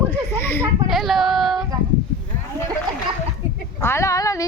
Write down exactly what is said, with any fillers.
hello હાલો હાલો